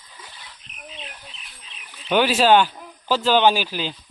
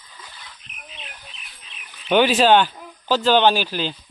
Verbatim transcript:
হৈ দিছা ক'ত যাবা পানী উঠলি